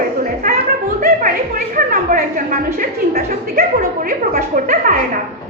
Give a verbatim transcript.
তোলে। তাই আমরা বলতেই পারি পরীক্ষার নম্বর একজন মানুষের চিন্তা শক্তিকে পুরোপুরি প্রকাশ করতে পারে না।